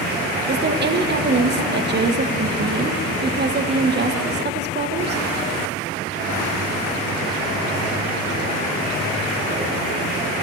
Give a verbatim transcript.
Is there any evidence that Joseph complained because of the injustice of his brothers?